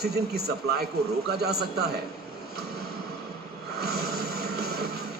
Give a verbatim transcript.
Oxygen की supply को रोका जा सकता है।